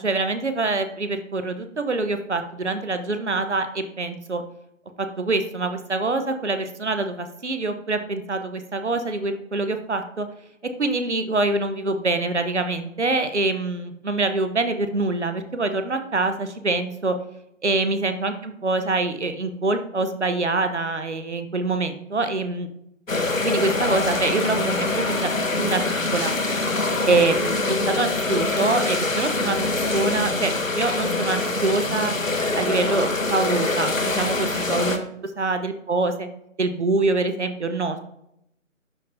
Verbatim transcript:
Cioè veramente fa ripercorro tutto quello che ho fatto durante la giornata e penso: "Ho fatto questo, ma questa cosa a quella persona ha dato fastidio, oppure ha pensato questa cosa di quel quello che ho fatto?" E quindi lì poi non vivo bene praticamente, ehm, non me la vivo bene per nulla, perché poi torno a casa, ci penso e mi sento anche un po', sai, ehm, in colpa o sbagliata, ehm, in quel momento, ehm, e quindi questa cosa, cioè io trovo sempre fin da fin da piccola. Ehm, è stato ansioso e io non sono una persona cioè io non sono ansiosa a livello paurosa, diciamo così, paurosa del cose, del buio per esempio, no.